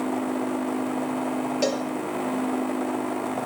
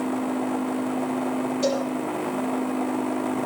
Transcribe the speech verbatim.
(no speech)